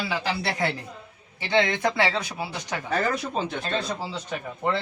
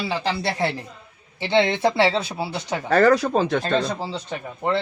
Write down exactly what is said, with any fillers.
না, আমি দেখাইনি। এটা রেট আপনার এগারোশো পঞ্চাশ টাকা। এগারোশো পঞ্চাশ টাকা। এগারোশো পঞ্চাশ টাকা। পরে